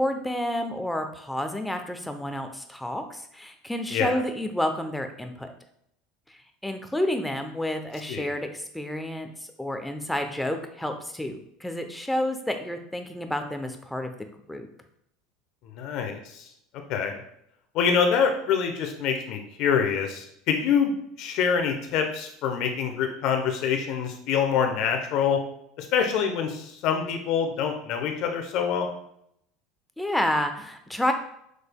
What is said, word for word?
toward them or pausing after someone else talks can show Yeah. that you'd welcome their input. Including them with a Sì. shared experience or inside joke helps too, because it shows that you're thinking about them as part of the group. Nice. Okay. Well, you know, that really just makes me curious. Could you share any tips for making group conversations feel more natural, especially when some people don't know each other so well? Yeah, try